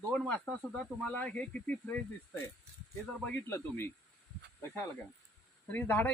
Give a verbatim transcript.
दोन वाजता सुद्धा तुम्हाला हे किती फ्रेश दिसतंय हे जर बघितलं तुम्ही, लक्षात आलं का? तर ही झाडं